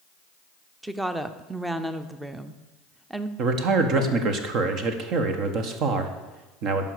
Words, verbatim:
She got up and ran out of the room. And The retired dressmaker's courage had carried her thus far. Now it